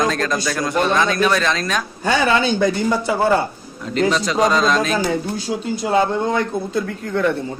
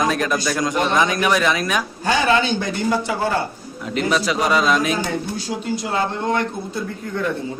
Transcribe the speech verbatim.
Running getup দেখেন মাশাআল্লাহ। Running না ভাই? রানিং না? হ্যাঁ রানিং ভাই, ডিম বাচ্চা করা। ডিম বাচ্চা করা রানিং দুইশো তিনশো লাভ হবে ভাই, কবুতর বিক্রি করে দেব।